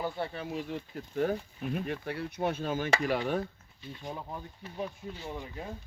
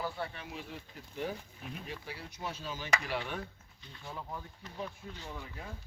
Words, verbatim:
Xalos akam o'zi o'tib ketdi. Ertaga uch mashina bilan keladi. Inshaalloh hozir ikki yuz baht tushirib olar ekan.